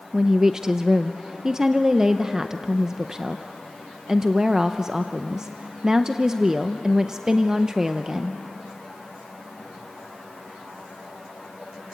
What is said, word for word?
When he reached his room, he tenderly laid the hat upon his bookshelf, and to wear off his awkwardness, mounted his wheel and went spinning on trail again.